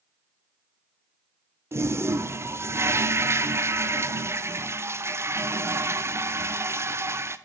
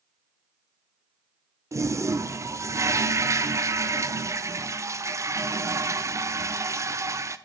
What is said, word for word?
(no speech)